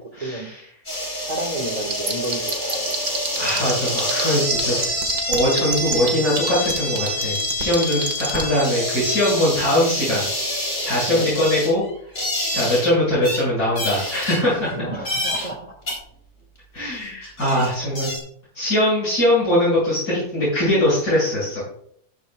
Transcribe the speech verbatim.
그냥 사랑입니다. 엉덩이. 아, 그건 진짜 어, 전국 어디나 똑같았던 것 같아. 시험 점수 딱 한 다음에 그 시험 본 다음 시간 다 시험지 꺼내고 자, 몇 점부터 몇 점은 나온다. 아, 정말 시험 시험 보는 것도 스트레스인데 그게 더 스트레스였어.